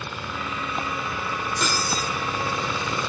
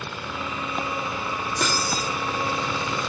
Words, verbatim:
(no speech)